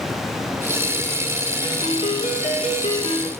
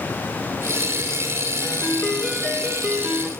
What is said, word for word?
(no speech)